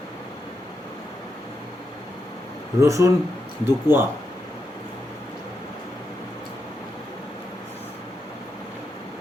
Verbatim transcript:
রসুন দু কোয়া,